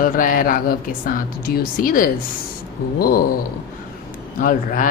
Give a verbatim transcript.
चल रहा है राघव के साथ. Do you see this? Oh, all right.